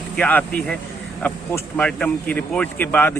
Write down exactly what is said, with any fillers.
क्या आती है अब पोस्टमार्टम की रिपोर्ट के बाद